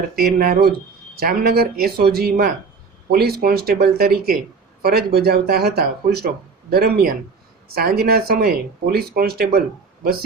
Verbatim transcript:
તેરના રોજ Jamnagar એસઓજીમાં police constable તરીકે ફરજ બજાવતા હતા. Full stop. દરમિયાન સાંજના સમયે પોલીસ કોન્સ્ટેબલ બસી